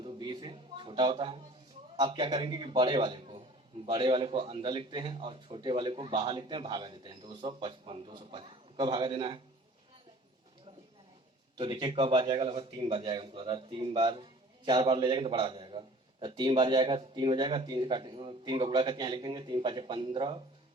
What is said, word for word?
तो बी से छोटा होता है। अब क्या करेंगे कि बड़े वाले को बड़े वाले को अंदर लिखते हैं और छोटे वाले को बाहर लिखते हैं, भागा देते हैं। दो सौ पचपन दो सौ पचपन कब भागा देना है तो देखिए कब आ जाएगा, लगभग तीन बार जाएगा। मतलब तीन बार चार बार ले जाएंगे तो बड़ा हो जाएगा, तो तीन बार जाएगा तो तीन हो जाएगा। तीन का तीन का गुणा करके यहाँ लिखेंगे, तीन पाँच पंद्रह